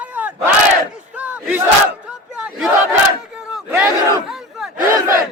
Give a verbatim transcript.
Fire! Fire! Stop! Stop! Ethiopian! Ethiopian! Regroup! Regroup!